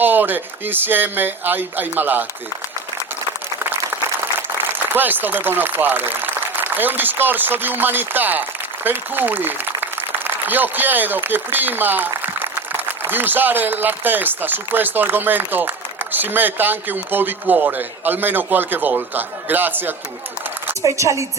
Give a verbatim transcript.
insieme ai, ai malati. Questo devono fare. È un discorso di umanità, per cui io chiedo che prima di usare la testa su questo argomento si metta anche un po' di cuore, almeno qualche volta. Grazie a tutti.